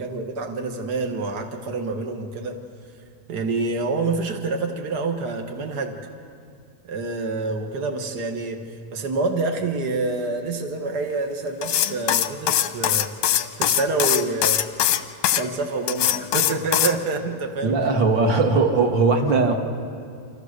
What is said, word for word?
يعني موجودة عندنا زمان وقعدت أقارن ما بينهم وكده. يعني هو ما فيش اختلافات كبيرة أوي ك- كمنهج آه، وكده، بس يعني بس المواد يا أخي آه، لسه زي ما هي، لسه الناس آه، بتدرس في في الثانوي آه، فلسفة ومنطق. أنت فاهم؟ لا، هو هو, هو احنا